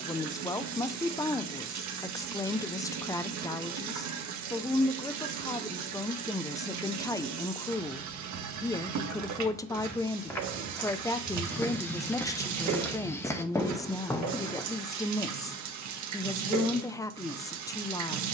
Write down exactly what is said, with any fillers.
Woman's wealth must be boundless, exclaimed aristocratic dowagers, for whom the grip of poverty's bony fingers had been tight and cruel. Here he could afford to buy brandy, for at that date brandy was much cheaper in France than it is now, yet at least in this. He has ruined the happiness of two lives.